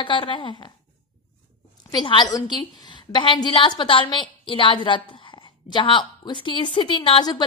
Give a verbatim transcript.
कर रहे हैं। फिलहाल उनकी बहन जिला अस्पताल में इलाजरत है, जहां उसकी स्थिति नाजुक